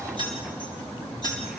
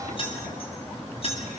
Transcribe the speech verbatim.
(no speech)